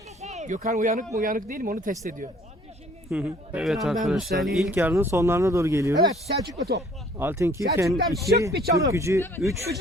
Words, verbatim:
Gökhan uyanık mı uyanık değil mi onu test ediyor. Evet arkadaşlar ilk yarının sonlarına doğru geliyoruz. Evet Selçuklu top. Altenkirchen iki, Türk Gücü üç.